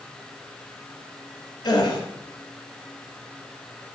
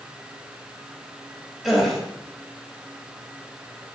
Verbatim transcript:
Ugh.